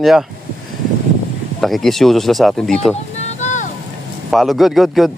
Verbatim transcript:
Yeah. Nakikisuso sila sa atin dito. Follow, good, good, good.